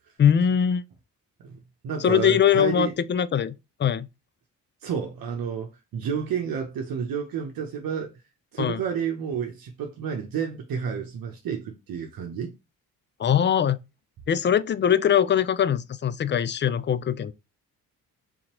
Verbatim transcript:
うーん。それでなんかいろいろ回ってい帰りく中で、はい。そう、あの、条件があって、その条件を満たせば、その代はい。わりもう出発前に全部手配を済ましていくっていう感じ。ああ、え、それってどれくらいお金かかるんですか？その世界一周の航空券。